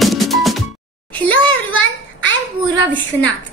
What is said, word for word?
Hello everyone, I am Purva Vishwanath.